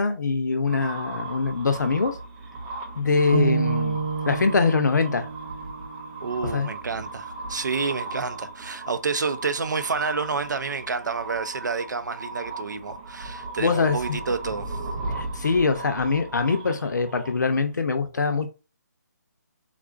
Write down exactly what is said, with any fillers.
y una, una dos amigos de mm. las fiestas de los noventa. Uh, me encanta. Sí, me encanta. A ustedes son, ustedes son muy fanas de los noventa, a mí me encanta, me parece la década más linda que tuvimos. Tenemos un poquitito de todo. Sí, o sea, a mí, a mí perso- eh, particularmente me gusta mucho